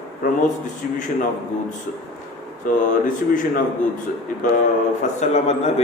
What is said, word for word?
Promotes distribution of goods. So distribution of goods இப்போ first எல்லாம் பார்த்தீங்கன்னா